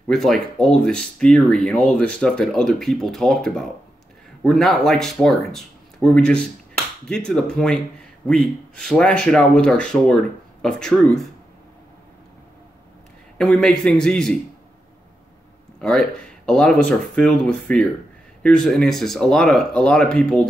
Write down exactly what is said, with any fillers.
with like all of this theory and all of this stuff that other people talked about. We're not like Spartans, where we just get to the point, we slash it out with our sword of truth, and we make things easy. All right? A lot of us are filled with fear. Here's an instance. A lot of a lot of people